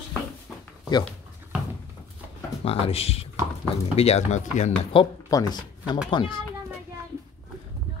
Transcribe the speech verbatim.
Jó. Már is. Vigyázz, mert jönnek. Hopp, Panisz. Nem a Panisz.